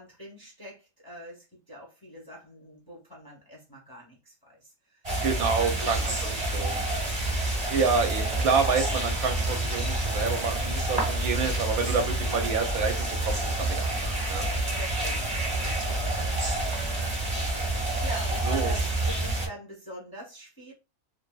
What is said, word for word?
drin steckt. Äh, es gibt ja auch viele Sachen, wovon man erstmal gar nichts weiß. Genau, Krankenversicherung. Ja, eben. Klar weiß man an Krankenversicherung nicht selber machen, dies, das und jenes, aber wenn du da wirklich mal die erste Rechnung bekommst, dann ja. Ja, so. Was mich dann besonders